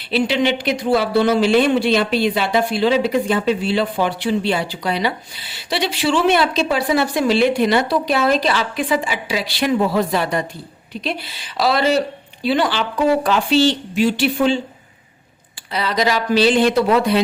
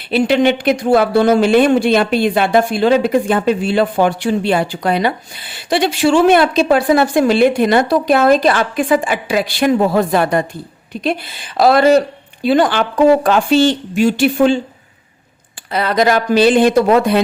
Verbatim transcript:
Internet के through आप दोनों मिले हैं, मुझे यहाँ पे ये ज़्यादा फील हो रहा है बिकॉज यहाँ पे व्हील ऑफ फॉर्च्यून भी आ चुका है ना। तो जब शुरू में आपके पर्सन आपसे मिले थे ना, तो क्या है कि आपके साथ अट्रैक्शन बहुत ज़्यादा थी, ठीक है। और यू नो आपको काफ़ी ब्यूटीफुल, अगर आप मेल हैं तो बहुत